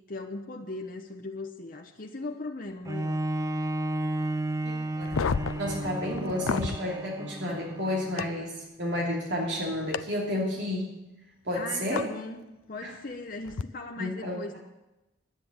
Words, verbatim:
ter algum poder, né, sobre você. Acho que esse é o problema maior. Nossa, tá bem boa, assim, a gente pode até continuar depois, mas meu marido tá me chamando aqui, eu tenho que ir. Pode Ah, ser? tá bom. Pode ser. A gente se fala mais Então, depois.